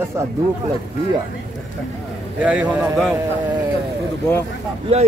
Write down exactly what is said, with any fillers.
Essa dupla aqui, ó. E aí, Ronaldão? É... Tudo bom? E aí?